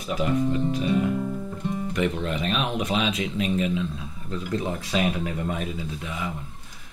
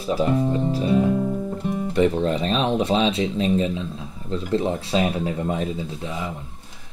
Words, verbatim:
stuff with uh, people writing, oh, the floods hit Nyngan, and it was a bit like Santa never made it into Darwin.